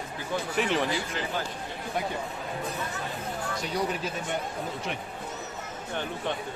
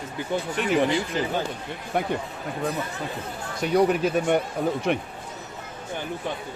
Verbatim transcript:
Because I've seen you on YouTube. Thank you. Thank you very much. Thank you. So you're going to give them a, a little drink? Yeah, look after them.